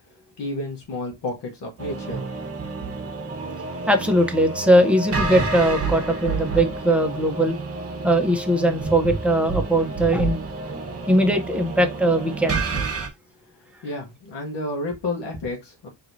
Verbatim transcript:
even small pockets of nature. Absolutely. It's uh, easy to get uh, caught up in the big uh, global uh, issues and forget uh, about the in- immediate impact uh, we can. Yeah, and the ripple effects.